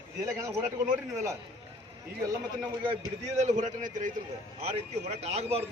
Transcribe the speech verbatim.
ಇದೆಲ್ಲ ಹೋರಾಟಗಳು ನೋಡ್ರಿ ನೀವೆಲ್ಲ. ಈಗ ಎಲ್ಲ ಮತ್ತೆ ನಮಗೆ ಬಿಡದಿಯಲ್ಲಿ ಹೋರಾಟ ಐತಿ ರೈತರದು. ಆ ರೀತಿ ಹೋರಾಟ ಆಗಬಾರ್ದು.